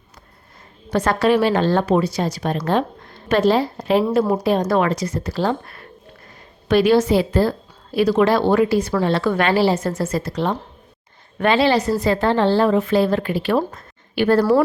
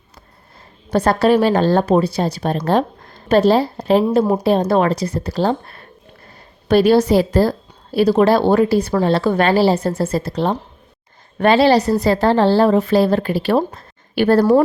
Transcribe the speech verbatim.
இப்போ சர்க்கரையுமே நல்லா பொடிச்சாச்சு பாருங்கள். இப்போ இதில் ரெண்டு முட்டையை வந்து உடச்சி சேர்த்துக்கலாம். இப்போ இதையும் சேர்த்து இது கூட ஒரு டீஸ்பூன் அளவுக்கு வேனிலா எசன்ஸை சேர்த்துக்கலாம். வேனிலா எசன்ஸ் சேர்த்தா நல்ல ஒரு ஃப்ளேவர் கிடைக்கும். இப்போ இது மூணு